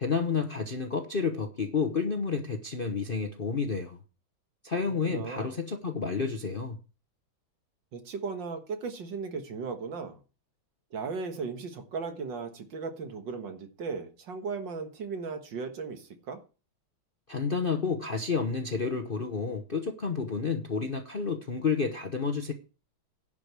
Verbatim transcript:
대나무나 가지는 껍질을 벗기고 끓는 물에 데치면 위생에 도움이 돼요. 사용 후엔 바로 그렇구나. 세척하고 말려주세요. 데치거나 깨끗이 씻는 게 중요하구나. 야외에서 임시 젓가락이나 집게 같은 도구를 만질 때 참고할 만한 팁이나 주의할 점이 있을까? 단단하고 가시 없는 재료를 고르고 뾰족한 부분은 돌이나 칼로 둥글게 다듬어 주세요.